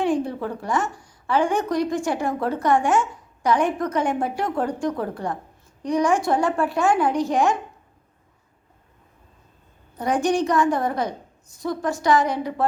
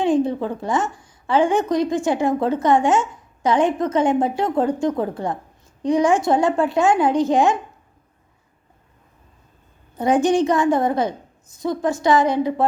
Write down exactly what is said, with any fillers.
நீங்கள் கொடுக்கலாம், அல்லது குறிப்பு சட்டம் கொடுக்காத தலைப்புகளை மட்டும் கொடுத்து கொடுக்கலாம். இதில் சொல்லப்பட்ட நடிகர் ரஜினிகாந்த் அவர்கள் சூப்பர் ஸ்டார் என்று